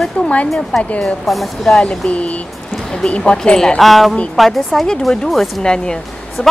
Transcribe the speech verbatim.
Itu mana pada Puan Maskudah lebih lebih important okay. lah? Lebih um, pada saya dua-dua sebenarnya.